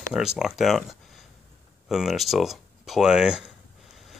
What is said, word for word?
There's locked out, but then there's still play.